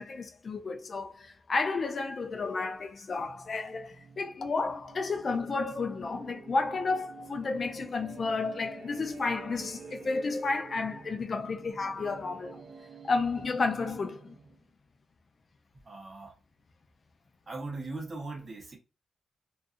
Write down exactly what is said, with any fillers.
think it's too good. So I do listen to the romantic songs. And like, what is a comfort food? No, like what kind of food that makes you comfort? Like this is fine. This if it is fine, I'm it'll be completely happy or normal. Um, your comfort food. Uh, I would use the word desi.